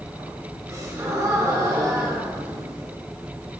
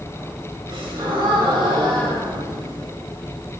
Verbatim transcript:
(no speech)